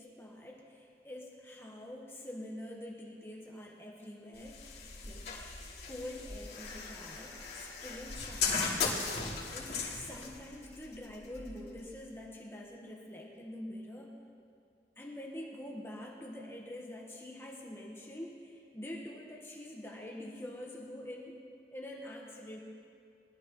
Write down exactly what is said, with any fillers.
part is how similar the details are everywhere. Like cold air in the car, straight sunlight. Sometimes the driver notices that she doesn't reflect in the mirror, and when they go back to the address that she has mentioned, they're told that she's died years ago in, in an accident.